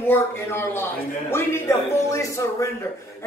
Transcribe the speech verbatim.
work in our lives. Amen. We need to fully surrender.